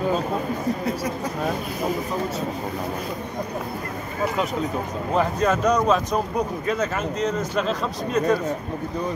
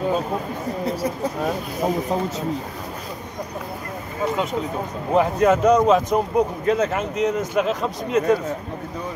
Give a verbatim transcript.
واحد يهدر واحد صنبوك قال لك عندي انا نسلغ خمسمية ألف.